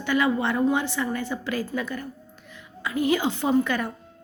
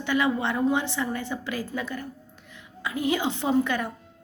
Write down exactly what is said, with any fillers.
त्याला वारंवार सांगण्याचा प्रयत्न करा आणि हे अफर्म करा